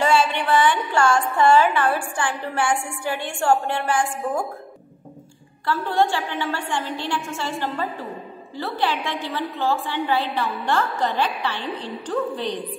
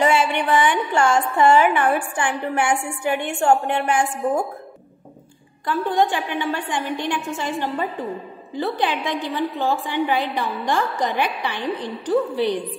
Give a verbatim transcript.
Hello everyone, class third. Now it's time to maths study. So open your maths book. Come to the chapter number seventeen, exercise number two. Look at the given clocks and write down the correct time into ways.